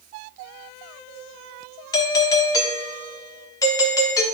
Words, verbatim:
(no speech)